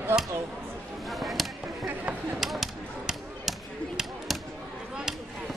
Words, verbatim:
Uh-oh.